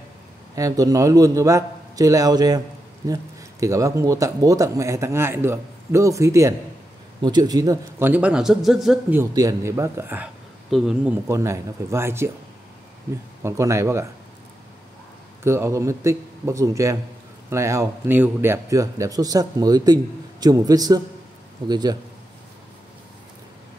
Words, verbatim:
Em Tuấn nói luôn cho bác chơi leo cho em nhé. Thì cả bác mua tặng bố tặng mẹ tặng ai được, đỡ phí tiền. Một triệu chín thôi. Còn những bác nào rất rất rất nhiều tiền thì bác à tôi muốn mua một con này nó phải vài triệu nhé. Còn con này bác ạ, cơ automatic bác dùng cho em, layout new đẹp chưa, đẹp xuất sắc, mới tinh, chưa một vết xước, ok chưa.